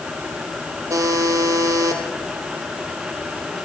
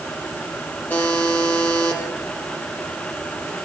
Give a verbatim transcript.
(no speech)